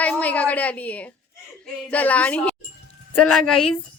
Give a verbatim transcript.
मेघाकडे आलीये. चला आणि चला गाईज